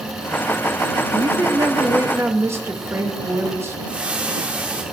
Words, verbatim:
You can make it work out, Mister Frank Woods.